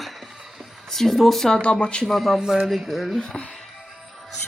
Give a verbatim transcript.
Siz de o sırada maçın adamlarını görün.